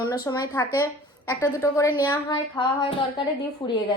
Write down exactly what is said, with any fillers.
অন্য সময় থাকে একটা দুটো করে নেওয়া হয়, খাওয়া হয় তরকারি দিয়ে ফুরিয়ে গেছে।